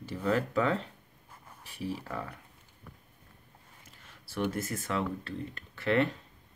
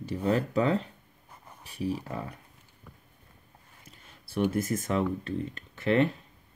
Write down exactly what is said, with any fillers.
divided by P R. So this is how we do it. Okay.